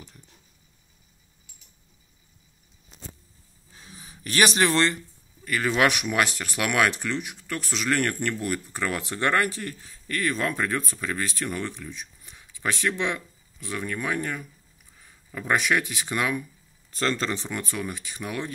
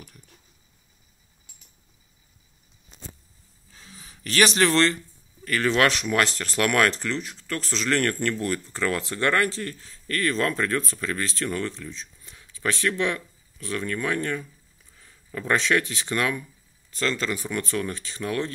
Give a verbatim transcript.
Если вы или ваш мастер сломает ключ, то, к сожалению, это не будет покрываться гарантией, и вам придется приобрести новый ключ. Спасибо за внимание. Обращайтесь к нам в Центр информационных технологий.